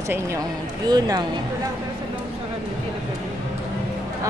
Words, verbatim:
sa inyong view ng